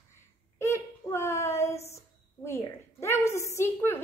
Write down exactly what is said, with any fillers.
It was weird. There was a secret